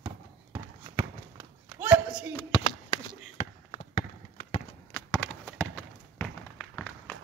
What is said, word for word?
我也不行。